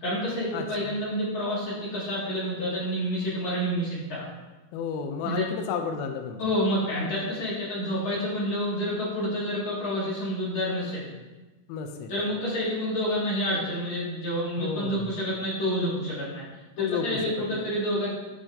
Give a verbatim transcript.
कारण कसं आहे, की अच्छा. पहिल्यांदा म्हणजे प्रवासासाठी कसं आपल्याला मिळतं, आता निम्मी सीट मारा, निम्मी सीट टाळा. हो, मग म्हणजे आणखीनच अवघड झालं म्हणजे. हो, मग काय आणि त्यात कसं आहे, की आता झोपायचं म्हणल्यावर जर का पुढचा जर का प्रवासी समजूतदार नसेल, नसेल. तर मग कसं आहे, की मग दोघांनाही अडचण म्हणजे जेव्हा मी पण झोपू हो. शकत नाही, तो झोपू शकत नाही. तर तो कसं झोपू आहे, की शकत नाही. कुठेतरी दोघां